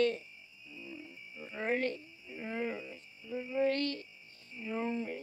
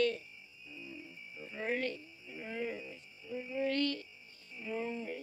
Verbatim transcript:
really, really, really